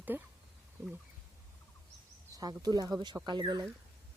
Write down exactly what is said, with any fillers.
দেখতে শাক তোলা হবে সকালবেলায়।